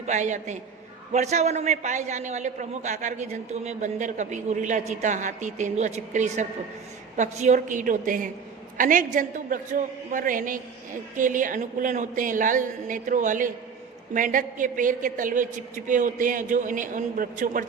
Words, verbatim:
पाए जाते हैं। वर्षा वनों में पाए जाने वाले प्रमुख आकार के जंतुओं में बंदर, कपी, गोरिल्ला, चीता, हाथी, तेंदुआ, छिपकली, सर्प, पक्षी और कीट होते हैं। अनेक जंतु वृक्षों पर रहने के लिए अनुकूलन होते हैं। लाल नेत्रों वाले मेंढक के पैर के तलवे चिपचिपे होते हैं जो इन्हें उन वृक्षों पर